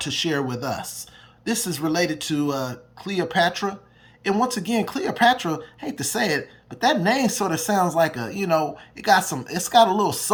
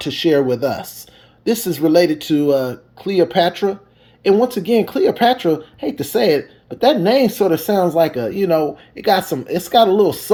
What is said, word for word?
to share with us. This is related to uh, Cleopatra. And once again, Cleopatra, hate to say it, but that name sort of sounds like a, you know, it got some, it's got a little